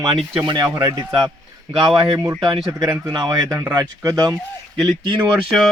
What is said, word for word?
माणिक चमन या व्हरायटीचा. गाव आहे मुर्टा आणि शेतकऱ्यांचं नाव आहे धनराज कदम. गेली तीन वर्ष